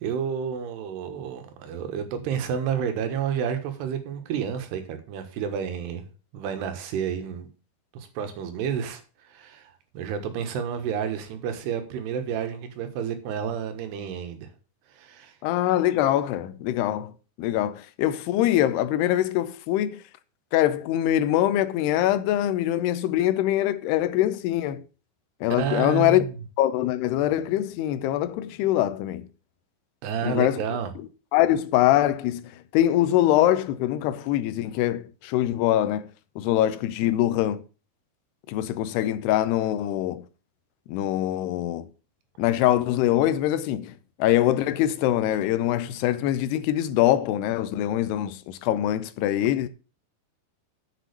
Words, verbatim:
Eu, eu, eu tô pensando, na verdade, em uma viagem pra fazer com criança aí, cara. Minha filha vai, vai nascer aí nos próximos meses. Eu já tô pensando numa viagem assim pra ser a primeira viagem que a gente vai fazer com ela neném ainda. Ah, legal, cara. Legal, legal. Eu fui, a, a primeira vez que eu fui, cara, eu fui com meu irmão, minha cunhada, minha irmã, minha sobrinha também era, era criancinha. Ela, ela não era de Ah, escola, né? Mas ela era criancinha, então ela curtiu lá também. Tem ah, várias, legal. vários parques. Tem o zoológico, que eu nunca fui, dizem que é show de bola, né? O zoológico de Lujan, que você consegue entrar no, no, na jaula dos leões, mas assim, aí é outra questão, né? Eu não acho certo, mas dizem que eles dopam, né? Os leões dão uns, uns calmantes para eles.